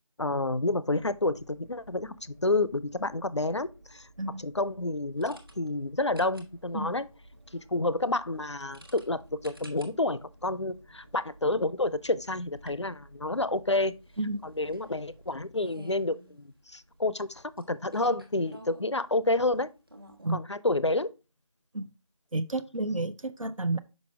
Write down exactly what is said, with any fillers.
Ờ, nhưng mà với hai tuổi thì tôi nghĩ là vẫn học trường tư, bởi vì các bạn cũng còn bé lắm. Ừ. Học trường công thì lớp thì rất là đông, tôi nói đấy, thì phù hợp với các bạn mà tự lập được rồi tầm bốn tuổi. Còn con bạn nhà tớ bốn tuổi tớ chuyển sang thì tớ thấy là nó rất là ok. Ừ. Còn nếu mà bé quá thì okay. nên được cô chăm sóc và cẩn thận hơn thì tớ nghĩ là ok hơn đấy. Còn hai tuổi bé lắm. Ừ. Vậy chắc Lê nghĩ chắc có tầm